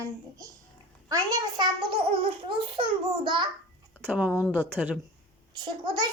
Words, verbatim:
Anne sen bunu unutmuşsun burada. Tamam onu da atarım. Çık bu da